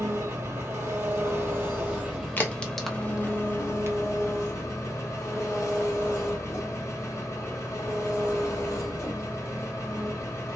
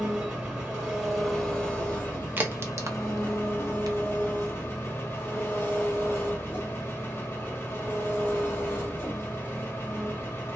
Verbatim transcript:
(no speech)